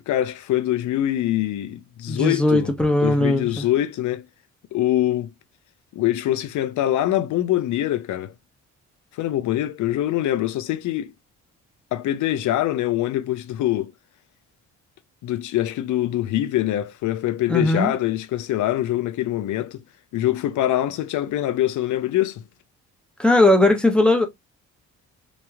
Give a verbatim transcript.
Cara, acho que foi dois mil e dezoito, dezoito, provavelmente. dois mil e dezoito, né? O, o eles foram se enfrentar lá na Bomboneira, cara. Foi na Bomboneira? Pelo jogo eu não lembro. Eu só sei que apedrejaram, né, o ônibus do, do ti- acho que do, do River, né? Foi, foi Uhum. apedrejado, eles cancelaram o jogo naquele momento. E o jogo foi parar lá no Santiago Bernabéu, você não lembra disso? Cara, agora que você falou.